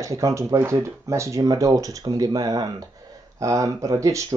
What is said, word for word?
actually contemplated messaging my daughter to come and give me a hand, um, but I did struggle.